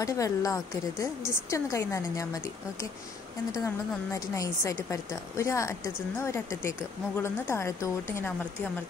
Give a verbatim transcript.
ഒരുപാട് വെള്ളം ആക്കരുത്, ജസ്റ്റ് ഒന്ന് കൈ നനഞ്ഞാൽ മതി. ഓക്കെ, എന്നിട്ട് നമ്മൾ നന്നായിട്ട് നൈസായിട്ട് പരത്തുക. ഒരു അറ്റത്തുനിന്ന് ഒരറ്റത്തേക്ക് മുകളിൽ നിന്ന് താഴത്തോട്ട് ഇങ്ങനെ അമർത്തി അമർത്തി